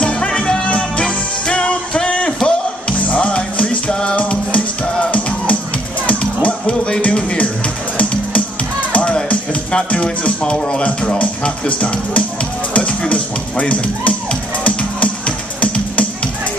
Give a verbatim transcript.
What will they do here? Alright, it's not new, it's a small world after all. Not this time. Let's do this one. What do you think?